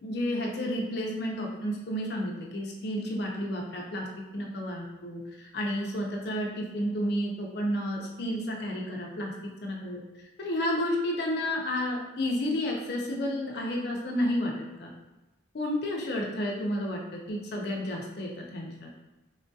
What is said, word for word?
म्हणजे ह्याचे replacement options तुम्ही सांगितले, की स्टीलची बाटली वापरा, प्लास्टिकची नका वापरू आणि स्वतःचा टिफिन तुम्ही तो पण अ, स्टीलचा कॅरी करा, प्लास्टिकचा नका करू. तर ह्या गोष्टी त्यांना अ, इझिली एक्सेसिबल आहेत असं नाही वाटत का? कोणते असे अडथळे तुम्हाला वाटतं, की सगळ्यात जास्त येतात ह्यांच्यात?